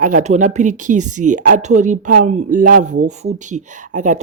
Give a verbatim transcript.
akatoona pirikisi atori palavho futi akati